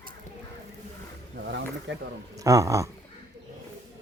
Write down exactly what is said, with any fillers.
ஆ ஆ